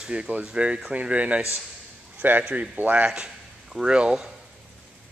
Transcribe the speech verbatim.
This vehicle is very clean, very nice factory black grille.